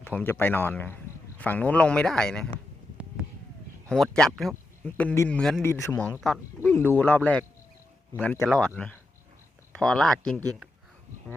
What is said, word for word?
ผมจะไปนอนฝั่งนู้นลงไม่ได้นะครับโหดจัดครับเป็นดินเหมือนดินสมองตอนวิ่งดูรอบแรกเหมือนจะรอดนะพอลากจริงๆ